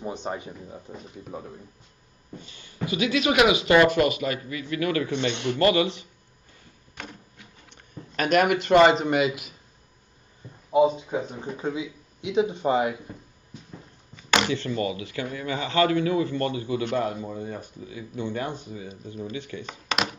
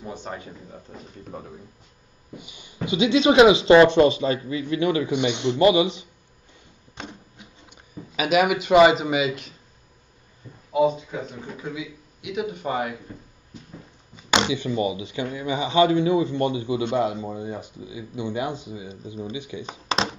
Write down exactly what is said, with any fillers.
small side chain that uh, the people are doing. So th this will kind of start for us, like we, we know that we can make good models, and then we try to make, ask the question, could, could we identify different models? Can we, I mean, how do we know if a model is good or bad more than just knowing the answer, there's no in this case?